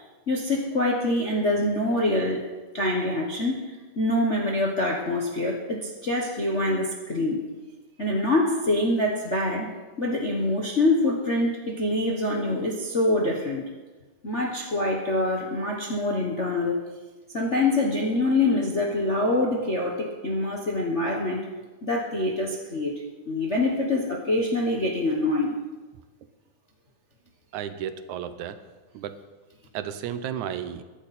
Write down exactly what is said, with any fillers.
You sit quietly and there's no real time reaction, no memory of the atmosphere. It's just you and the screen. And I'm not saying that's bad, but the emotional footprint it leaves on you is so different. Much quieter, much more internal. Sometimes I genuinely miss that loud, chaotic, immersive environment that theaters create, even if it is occasionally getting annoying. I get all of that, but at the same time, I